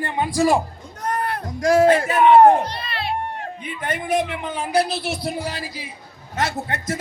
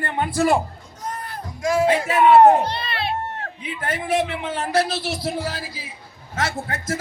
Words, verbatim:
మనసులో అయితే నాకు ఈ టైంలో మిమ్మల్ని అందరినీ చూస్తున్న దానికి నాకు ఖచ్చితంగా